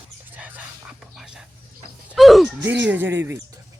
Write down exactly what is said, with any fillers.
দেরি হয়ে যাবে